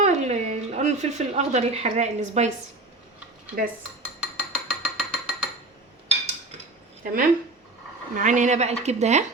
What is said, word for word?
القرن الفلفل الاخضر الحراق السبايسي بس. تمام. معانا هنا بقى الكبده اهي